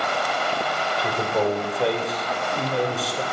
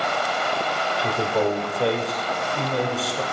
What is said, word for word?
With a bold face, he made a stop.